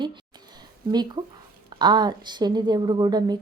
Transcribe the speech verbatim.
మీకు ఆ శనిదేవుడు కూడా మీకు